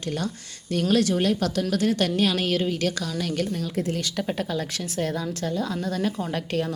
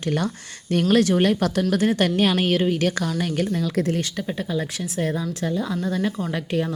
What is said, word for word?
ില്ല നിങ്ങൾ ജൂലൈ പത്തൊൻപതിന് തന്നെയാണ് ഈ ഒരു വീഡിയോ കാണുന്നതെങ്കിൽ നിങ്ങൾക്ക് ഇതിൽ ഇഷ്ടപ്പെട്ട കളക്ഷൻസ് ഏതാണെന്ന് വെച്ചാൽ അന്ന് തന്നെ കോൺടാക്ട് ചെയ്യാൻ